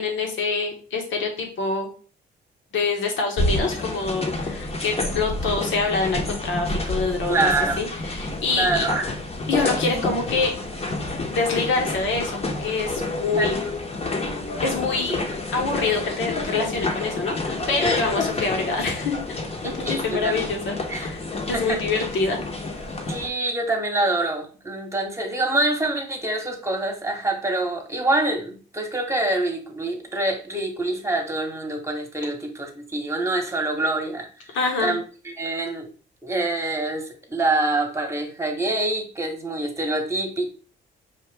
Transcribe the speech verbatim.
en ese estereotipo desde Estados Unidos, como que lo, todo se habla de narcotráfico, de drogas, claro, así, y, claro. y uno quiere como que desligarse de eso, porque es muy, es muy aburrido que te relaciones con eso, ¿no? Pero yo amo a Sofía Vergara, es maravillosa, es muy divertida. Sí, yo también la adoro. Entonces, digo, Modern Family tiene sus cosas, ajá, pero igual, pues creo que ridiculi- re- ridiculiza a todo el mundo con estereotipos así. Digo, no es solo Gloria, ajá. También es la pareja gay, que es muy estereotípica.